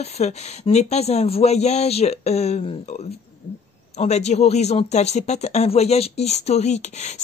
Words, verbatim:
n'est pas un voyage, euh, on va dire horizontal, c'est pas un voyage historique.